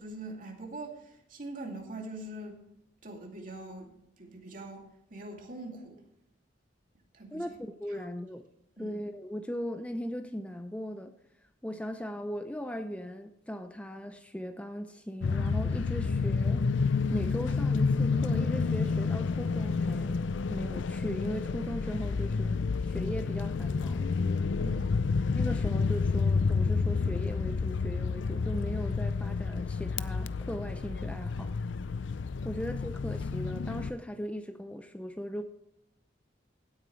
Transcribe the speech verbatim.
就是哎，不过心梗的话就是走的比较比比比较没有痛苦，它不像。那挺突然的。嗯对，我就那天就挺难过的。我想想，我幼儿园找他学钢琴，然后一直学，每周上一次课，一直学学到初中才没有去，因为初中之后就是学业比较繁忙，那个时候就说总是说学业为主，学业为主，就没有再发展了其他课外兴趣爱好。我觉得挺可惜的。当时他就一直跟我说说，如